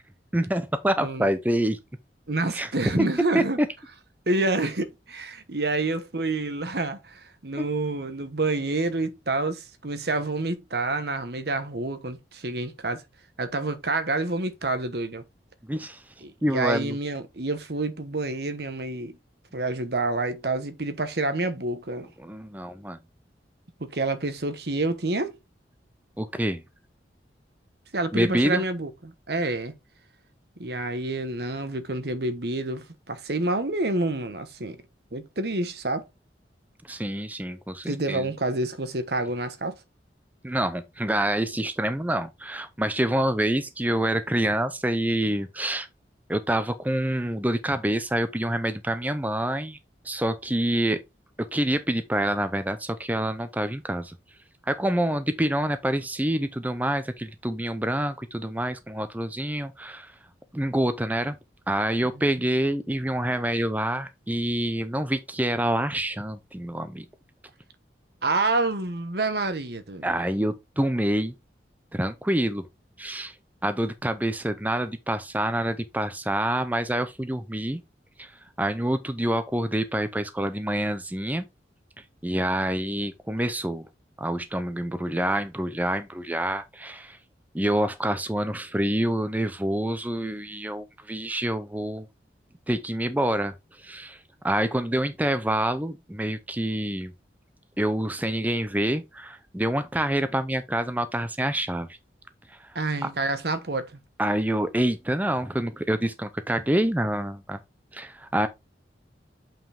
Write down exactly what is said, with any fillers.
Não, Hum, rapaz, ei. nas e aí e aí eu fui lá no no banheiro e tal, comecei a vomitar na meio da rua quando cheguei em casa. Aí eu estava cagado e vomitado, doido. Vixe, E e aí mano. minha, e eu fui pro banheiro, minha mãe foi ajudar lá e tal, e pediu pra cheirar minha boca, Não, mano. porque ela pensou que eu tinha, O quê? ela pediu pra cheirar Bebida? minha boca. É, e aí não, viu que eu não tinha bebido, passei mal mesmo, mano, assim, muito triste, sabe? Sim, sim, com Você teve certeza. algum caso desse que você cagou nas calças? Não, a esse extremo não. Mas teve uma vez que eu era criança e eu tava com dor de cabeça, aí eu pedi um remédio pra minha mãe, só que eu queria pedir pra ela, na verdade, só que ela não tava em casa. Aí como o dipirona é parecido e tudo mais, aquele tubinho branco e tudo mais, com um rótulozinho, em gota, né? Era? Aí eu peguei e vi um remédio lá e não vi que era laxante, meu amigo. Ave Maria, doido. Aí eu tomei tranquilo. A dor de cabeça, nada de passar, nada de passar, mas aí eu fui dormir. Aí no outro dia eu acordei para ir para a escola de manhãzinha e aí começou a o estômago embrulhar, embrulhar, embrulhar e eu a ficar suando frio, nervoso e eu, vixe, eu vou ter que ir me embora. Aí quando deu um intervalo, meio que eu sem ninguém ver, dei uma carreira para minha casa, mas eu tava sem a chave. Ai, cagasse na porta. Aí eu, eita, não, que eu, nunca- eu disse que eu nunca caguei. Não, não, não.